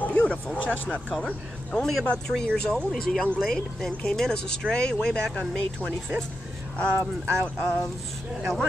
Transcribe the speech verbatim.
Beautiful chestnut color. Only about three years old. He's a young blade and came in as a stray way back on May twenty-fifth um, out of El Monte.